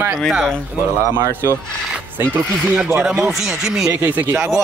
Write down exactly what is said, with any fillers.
Mas, tá. Então. Bora lá, Márcio. Sem truquezinho agora. Tira a mãozinha de mim. O que, que é isso aqui? Agora.